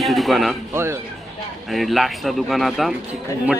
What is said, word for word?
दुकान आणि लास्टचा दुकान आता